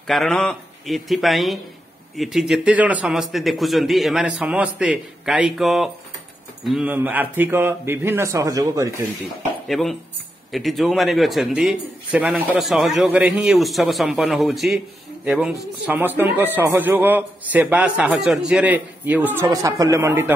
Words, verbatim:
कारण एथिपाई एठी जेते जण समस्ते देखुचंदी एमाने समस्ते कायिक आर्थिक विभिन्न सहयोग करिसेंती एवं एठी जो माने भी अछंती सेमानकर सहयोग रे ही ये उत्सव संपन्न होउची एवं समस्तक सहयोग सेवा साहचर्य रे ये उत्सव साफल्य मंडित